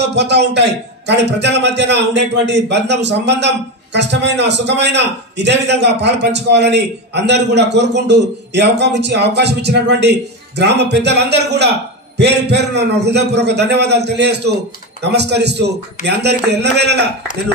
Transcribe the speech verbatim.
పోతా ఉంటాయి. కానీ ప్రజల మధ్యన ఉండేటువంటి బంధం సంబంధం కష్టమైన సుఖమైన ఇదే విధంగా పాలు పంచుకోవాలని అందరూ కూడా కోరుకుంటూ ఈ అవకాశం ఇచ్చి అవకాశం ఇచ్చినటువంటి గ్రామ పెద్దలందరూ కూడా పేరు పేరున హృదయపూర్వక ధన్యవాదాలు తెలియజేస్తూ నమస్కరిస్తూ మీ అందరికీ ఎల్లవేళలా నేను